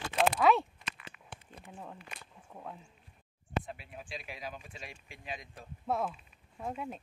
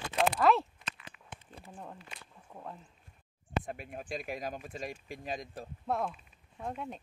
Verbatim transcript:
Ay! Di na noon. Kukuan. Sabi ni hotel kayo naman po sila ipinya dito. Mao. Mao gani.